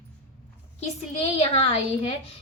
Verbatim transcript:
किस लिए यहाँ आई है,